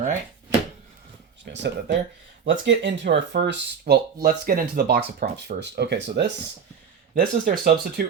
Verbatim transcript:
All right, just gonna set that there. Let's get into our first, well, let's get into the box of props first. Okay, so this, this is their substitute